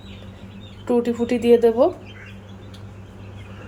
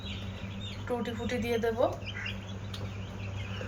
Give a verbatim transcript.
টুটি ফুটি দিয়ে দেব।